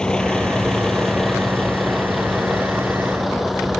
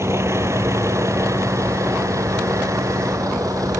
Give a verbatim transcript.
(no speech)